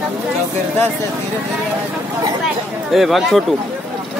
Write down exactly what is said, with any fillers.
ए भाग छोटू।